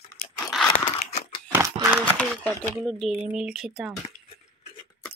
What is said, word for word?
কতগুলো dairy milk খেতাম।